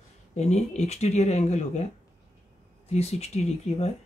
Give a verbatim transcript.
यानी exterior angle हो गया थ्री सिक्सटी डिग्री बाय